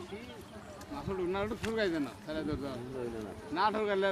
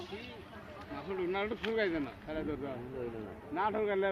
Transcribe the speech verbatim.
আসলে না ঠকাইবে না না ঠকাইলে